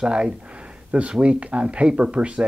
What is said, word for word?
side this week on paper per se.